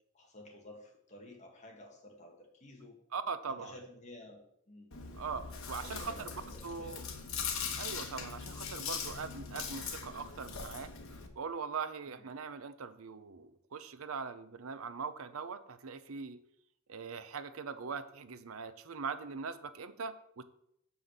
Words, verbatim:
حصلت له ظرف في الطريق أو حاجة أثّرت على تركيزه، آه فأنت طبعًا. شايف إن هي إمم. آه، وعشان خاطر برضه أيوه طبعًا، عشان خاطر برضه أب أبني ثقة أكتر معاه، باقول له والله إحنا نعمل interview خُش كده على البرنام على الموقع دوّة هتلاقي فيه آآ حاجة كده جواها تحجز ميعاد، تشوف الميعاد اللي مناسبك إمتى وت